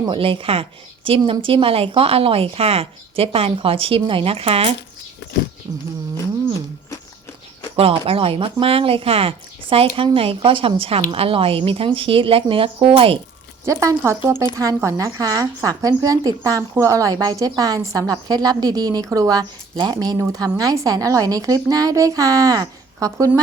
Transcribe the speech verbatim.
หมดเลยค่ะจิ้มน้ำจิ้มอะไรก็อร่อยค่ะเจ๊ปานขอชิมหน่อยนะคะอื้อหือกรอบอร่อยมากๆเลยค่ะไส้ข้างในก็ฉ่ำๆอร่อยมีทั้งชีสและเนื้อกล้วยเจ๊ปานขอตัวไปทานก่อนนะคะฝากเพื่อนๆติดตามครัวอร่อยบายเจ๊ปานสำหรับเคล็ดลับดีๆในครัวและเมนูทำง่ายแสนอร่อยในคลิปหน้าด้วยค่ะขอบคุณมาก